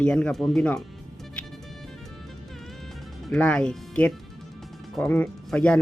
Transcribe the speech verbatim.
เหรียญครับผมพี่น้องลายเกตของพญานาค